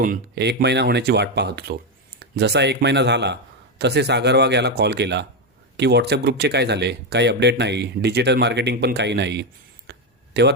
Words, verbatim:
एक महिना होण्याची वाट पाहत होतो. जसा एक महिना झाला तसे सागर वाघ याला कॉल केला की व्हॉट्सअप ग्रुपचे काय झाले, काही अपडेट नाही, डिजिटल मार्केटिंग पण काही नाही. तेव्हा